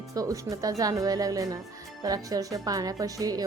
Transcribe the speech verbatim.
इतकं उष्णता जाणवायला लागले ना तर अक्षरशः पाण्यापाशी